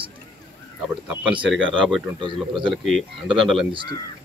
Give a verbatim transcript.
కాబట్టి తప్పనిసరిగా రాబోయేటువంటి రోజుల్లో ప్రజలకి అండదండలు అందిస్తూ